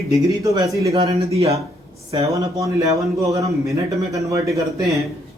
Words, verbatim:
degree तो वैसे ही लिखा रहने दिया, सेवन अपॉन इलेवन को अगर हम मिनट में कन्वर्ट करते हैं